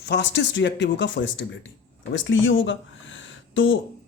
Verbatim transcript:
Fastest reactive होगा for stability, obviously ये होगा। तो